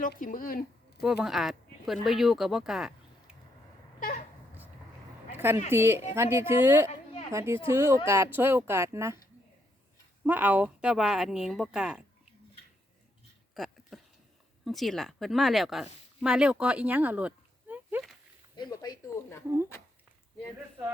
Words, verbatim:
ลกที่มืออื่นพวกบางอาจเพิ่นบ่อยู่กับบ่กะคันที่คันที่ถือคันที่ถือโอกาสช่วยโอกาสนะมาเอาแต่ว่าอันนี้บ่กะกะจังซี่ล่ะเพิ่นมาแล้วก็มาเร็วก็อีหยังอ่ะโลดเห็นบ่ไปตู้น่ะ